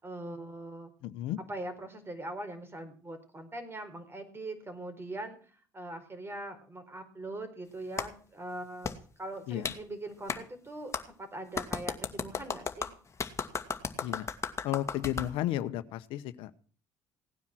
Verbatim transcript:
eee, Mhm. apa ya, proses dari awal yang misal buat kontennya, mengedit, kemudian, eee, akhirnya meng-upload gitu ya. Eee, kalau Iya. sering-sering bikin konten itu sempat ada kayak kejenuhan nggak sih? Iya, kalau kejenuhan ya udah pasti sih, Kak.